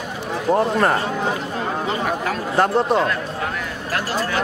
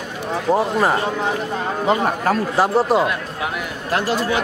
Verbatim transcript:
বকনা দাম কত?